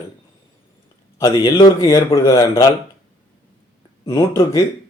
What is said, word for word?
அது எல்லோருக்கும் ஏற்படுகிறதா என்றால் நூற்றுக்கு